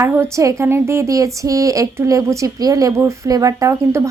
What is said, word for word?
আর হচ্ছে এখানে দিয়ে দিয়েছি একটু লেবু চিপড়িয়ে, লেবুর ফ্লেভারটাও কিন্তু